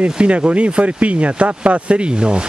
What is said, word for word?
Pineconinfo Irpigna, tappa a Serino.